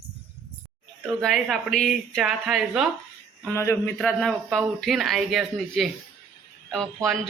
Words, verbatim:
તો ગાઈસ આપણી ચા થાય જો. અને જો મિત્રાજના પપ્પા ઉઠીને આવી ગયા નીચે. હવે ફોન